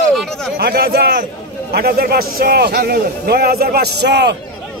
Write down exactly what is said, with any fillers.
আট হাজার আট হাজার পাঁচশো নয় হাজার পাঁচশো